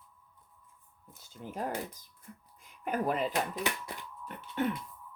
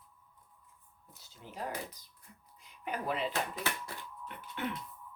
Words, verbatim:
It's too many cards. One at a time, please.